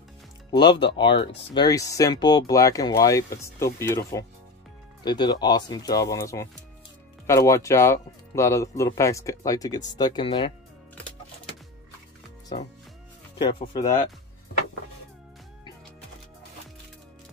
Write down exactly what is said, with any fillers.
Love the art. It's very simple, black and white, but still beautiful. They did an awesome job on this one. Gotta watch out. A lot of little packs like to get stuck in there. So, careful for that.